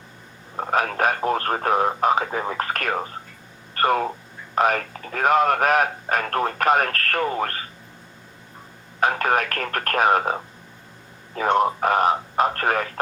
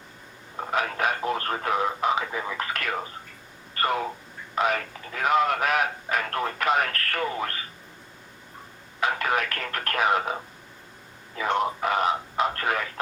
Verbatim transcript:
and that goes with her academic skills. So I did all of that and doing talent shows until I came to Canada. You know, uh, actually I